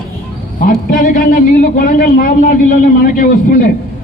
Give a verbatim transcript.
అత్యధికంగా నీళ్లు కొడంగల్ మహబూబ్నగర్ జిల్లాలో మనకే వస్తుండే.